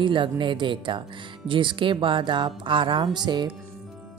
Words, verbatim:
लगने देता, जिसके बाद आप आराम से